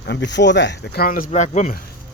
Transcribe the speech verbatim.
And before that, the countless black women